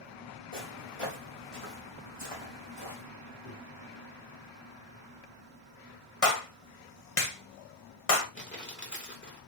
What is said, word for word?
(no speech)